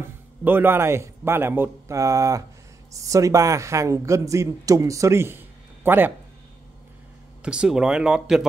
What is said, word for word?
Đôi loa này ba không một uh, series ba hàng Gunzin trùng series, quá đẹp. Thực sự mà nói nó tuyệt vời.